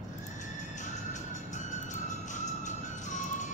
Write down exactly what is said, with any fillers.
(no speech)